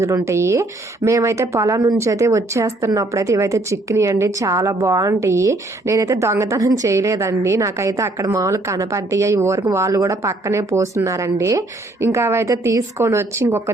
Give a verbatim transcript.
ఉంటాయి. మేమైతే పొలం నుంచి అయితే వచ్చేస్తున్నప్పుడైతే ఇవైతే చిక్కినాయి అండి, చాలా బాగుంటాయి. నేనైతే దొంగతనం చేయలేదండి, నాకైతే అక్కడ మామూలు కనపడ్డాయి. ఈ ఊరికి వాళ్ళు కూడా పక్కనే పోస్తున్నారండి. ఇంకా అవైతే తీసుకొని వచ్చి ఇంకొక